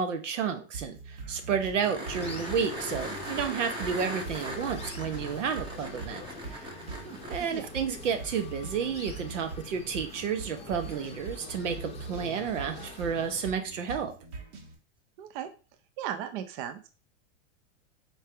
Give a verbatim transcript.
smaller chunks and spread it out during the week, so you don't have to do everything at once when you have a club event. And if things get too busy, you can talk with your teachers or club leaders to make a plan or ask for uh, some extra help. Okay. Yeah, that makes sense.